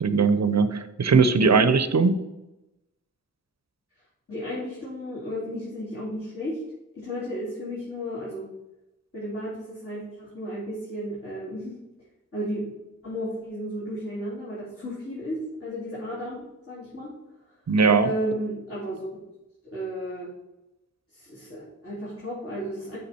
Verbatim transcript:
Klingt langsam, ja. Wie findest du die Einrichtung? Die Einrichtung, äh, finde ich tatsächlich auch nicht schlecht. Die Toilette ist für mich nur also, bei dem Bad ist es halt einfach nur ein bisschen, ähm also, die Marmorfliesen so durcheinander, weil das zu viel ist, also, diese Adern, sage ich mal. Ja. Ähm, aber sonst, äh, es ist einfach top. Also, es ist ein